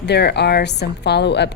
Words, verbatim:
There are some follow-up